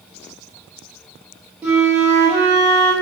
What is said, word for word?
(no speech)